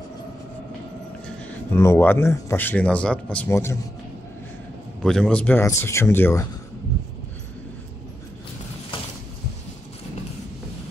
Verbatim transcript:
Ну ладно, пошли назад, посмотрим. Будем разбираться, в чем дело.